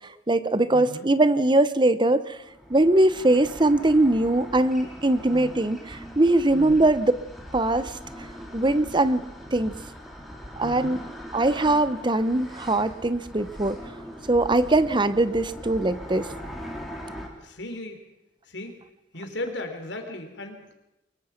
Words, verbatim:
Like, because even years later, when we face something new and intimidating, we remember the past wins and things. And I have done hard things before, so I can handle this too, like this. See, see, you said that exactly, and